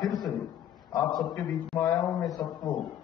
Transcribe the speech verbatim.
फिर से आप सबके बीच में आया हूं, मैं सबको